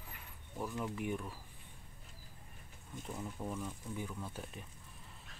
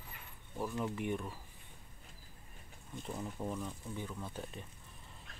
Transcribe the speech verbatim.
warna biru untuk anak warna biru mata dia.